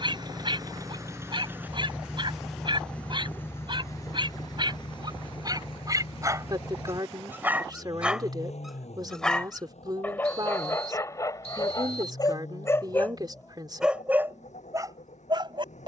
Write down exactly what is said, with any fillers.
But the garden which surrounded it was a mass of blooming flowers, and in this garden the youngest princess